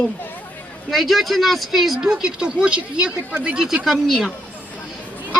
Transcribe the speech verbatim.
Найдете нас в Фейсбуке, кто хочет ехать, подойдите ко мне.